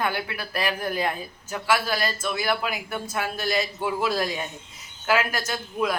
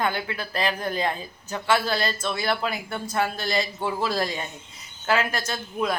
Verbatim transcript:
थालीपीठ तयार झाले आहेत. झकास झाले आहेत, चवीला पण एकदम छान झाले आहेत, गोड गोड झाले आहेत, कारण त्याच्यात गुळ आहे.